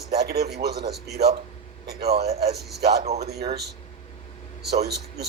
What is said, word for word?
negative. He wasn't as beat up, you know, as he's gotten over the years. So he's he's